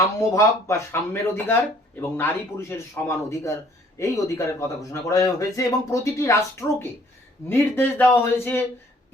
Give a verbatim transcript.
সাম্যভাব বা সাম্যের অধিকার এবং নারী পুরুষের সমান অধিকার, এই অধিকারের কথা ঘোষণা করা হয়েছে এবং প্রতিটি রাষ্ট্রকে নির্দেশ দেওয়া হয়েছে